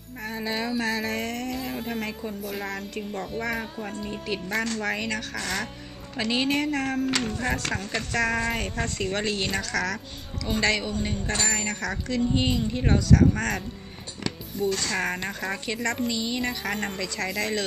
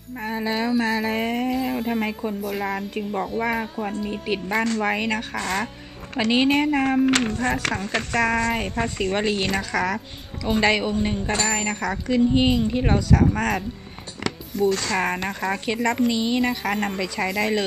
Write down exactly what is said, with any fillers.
มาแล้วมาแล้วทำไมคนโบราณจึงบอกว่าควรมีติดบ้านไว้นะคะวันนี้แนะนำพระสังกจายพระศิวลีนะคะองค์ใดองค์หนึ่งก็ได้นะคะขึ้นหิ้งที่เราสามารถบูชานะคะเคล็ดลับนี้นะคะนำไปใช้ได้เลย